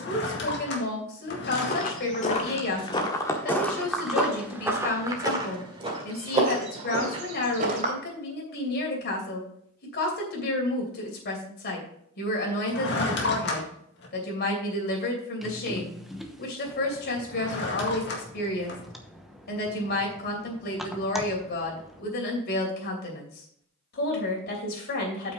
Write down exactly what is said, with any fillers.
Two spoken marks from such paper with Ieyasu that he chose the Joji to be his family temple, and seeing that its grounds were narrow and inconveniently near the castle, he caused it to be removed to its present site. You were anointed on the forehead, that you might be delivered from the shame which the first transgressor always experienced, and that you might contemplate the glory of God with an unveiled countenance. Told her that his friend had